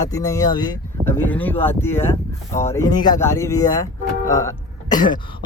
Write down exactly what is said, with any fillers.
आती नहीं है अभी अभी इन्हीं को आती है और इन्हीं का गाड़ी भी है